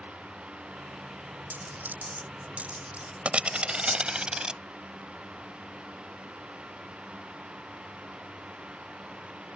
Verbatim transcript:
(no speech)